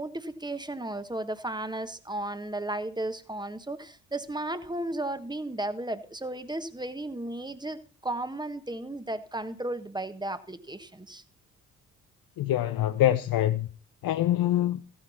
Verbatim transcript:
notification also, the fan is on, the light is on. So the smart homes are being developed, so it is very major common things that controlled by the applications. Yeah, yeah, that's right. And uh,